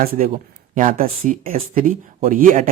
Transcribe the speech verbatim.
से देखो यहाँ था सी एच थ्री और ये अटैक